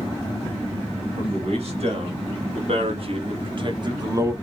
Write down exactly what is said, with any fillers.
From the waist down, the barricade that protected the lower